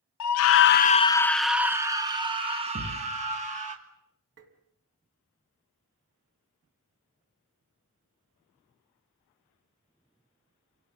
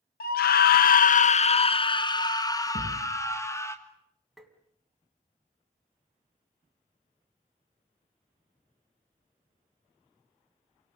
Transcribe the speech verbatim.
(no speech)